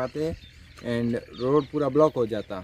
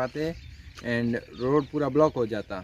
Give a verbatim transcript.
आते हैं and road पूरा ब्लॉक हो जाता।